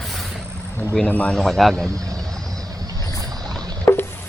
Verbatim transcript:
Binamano kaya agad.